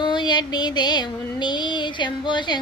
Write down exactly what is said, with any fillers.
ఎడ్డి దేవుణ్ణి శంభో